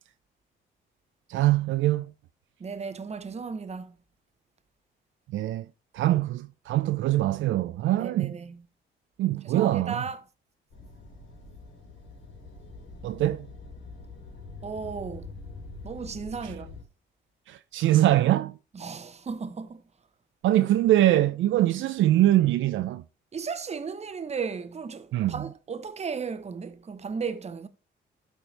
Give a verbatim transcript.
자, 여기요. 네네, 정말 죄송합니다. 예. 다음, 그, 다음부터 그러지 마세요. 아, 네네네. 이 뭐야. 죄송합니다. 어때? 오, 너무 진상이다. 진상이야? 아니, 근데 이건 있을 수 있는 일이잖아. 있을 수 있는 일인데, 그럼 저, 응. 반, 어떻게 해야 할 건데? 그럼 반대 입장에서?